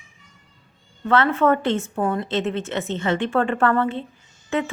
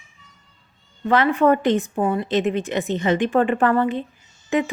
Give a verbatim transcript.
one four teaspoon ਇਹਦੇ ਵਿੱਚ ਅਸੀਂ ਹਲਦੀ ਪਾਊਡਰ ਪਾਵਾਂਗੇ ਤੇ